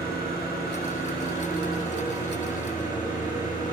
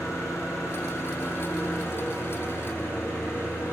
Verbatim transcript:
(no speech)